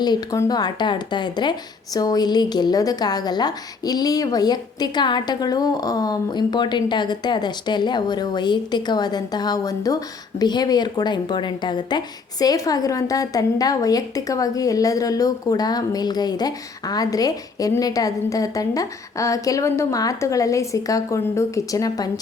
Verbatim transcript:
ಇಟ್ಕೊಂಡು ಆಟ ಆಡ್ತಾ ಇದ್ದರೆ ಸೊ ಇಲ್ಲಿ ಗೆಲ್ಲೋದಕ್ಕಾಗಲ್ಲ. ಇಲ್ಲಿ ವೈಯಕ್ತಿಕ ಆಟಗಳು ಇಂಪಾರ್ಟೆಂಟ್ ಆಗುತ್ತೆ, ಅದಷ್ಟೇ ಅಲ್ಲೇ ಅವರ ವೈಯಕ್ತಿಕವಾದಂತಹ ಒಂದು ಬಿಹೇವಿಯರ್ ಕೂಡ ಇಂಪಾರ್ಟೆಂಟ್ ಆಗುತ್ತೆ. ಸೇಫ್ ಆಗಿರುವಂತಹ ತಂಡ ವೈಯಕ್ತಿಕವಾಗಿ ಎಲ್ಲದರಲ್ಲೂ ಕೂಡ ಮೇಲ್ಗೈ ಇದೆ. ಆದರೆ ಎಲಿಮಿನೇಟ್ ಆದಂತಹ ತಂಡ ಕೆಲವೊಂದು ಮಾತುಗಳಲ್ಲಿ ಸಿಕ್ಕಾಕೊಂಡು ಕಿಚ್ಚನ ಪಂಚ